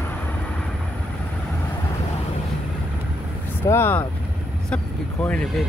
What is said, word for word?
Stop. Stop recording a video.